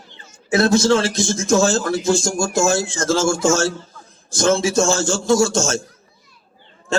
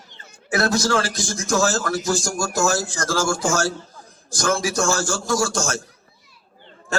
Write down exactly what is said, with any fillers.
এটার পিছনে অনেক কিছু দিতে হয়, অনেক পরিশ্রম করতে হয়, সাধনা করতে হয়, শ্রম দিতে হয়, যত্ন করতে হয়।